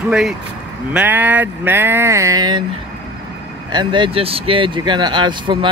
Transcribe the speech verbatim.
Complete madman. And they're just scared you're going to ask for money.